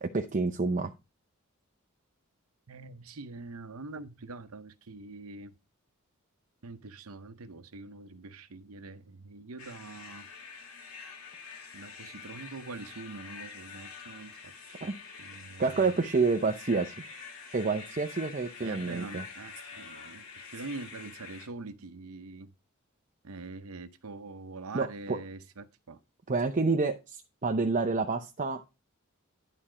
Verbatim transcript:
E perché, insomma? Eh, sì, è una domanda complicata perché ovviamente ci sono tante cose che uno potrebbe scegliere. E io da, da positronico quali sono, non lo so, devo pensare. Calcola puoi scegliere qualsiasi. Cioè, qualsiasi cosa che ti viene a Eh, no, mente. eh, eh, perché poi mi viene da pensare ai soliti, eh, tipo No, pu- volare, sti fatti qua. puoi anche dire spadellare la pasta